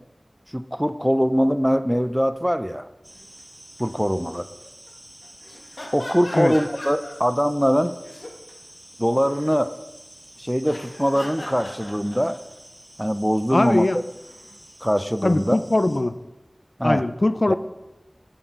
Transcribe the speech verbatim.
Şu kur korumalı mev- mevduat var ya, kur korumalı. O kur Evet. korumalı adamların dolarını şeyde tutmalarının karşılığında, yani Abi ya bozdurmamaları tabii kur karşılığında, korumalı. ha, Aynen kur korumalı.